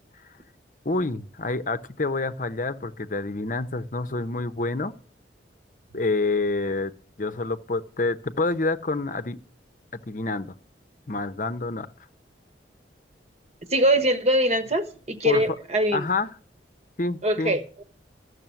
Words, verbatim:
Uy, ahí- aquí te voy a fallar porque de adivinanzas no soy muy bueno. Eh, yo solo puedo, te, te puedo ayudar con adi- adivinando, más dando no. Sigo diciendo adivinanzas y Por quiere fa- adivinar. Ajá, sí, Ok. sí.